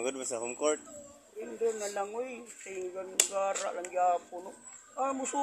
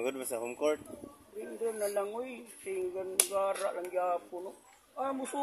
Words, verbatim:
Magod mo sa home court? Hindi na lang, uy. Tinggan gara lang yapo, no? Ah, muso.